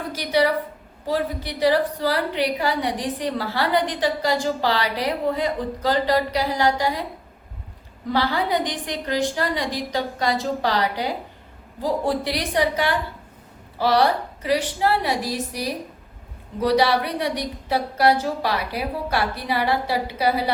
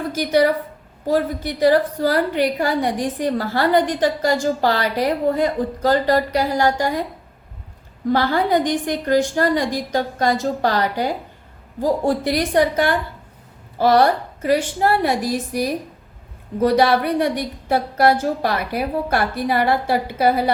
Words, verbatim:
पूर्व की तरफ पूर्व की तरफ स्वर्ण रेखा नदी से महानदी तक का जो पार्ट है वो है उत्कल तट कहलाता है। महानदी से कृष्णा नदी तक का जो पार्ट है वो उत्तरी सरकार, और कृष्णा नदी से गोदावरी नदी तक का जो पार्ट है वो काकीनाडा तट कहलाता है।